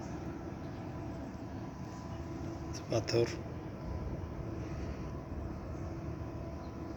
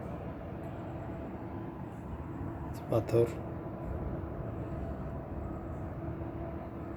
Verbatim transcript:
পাথর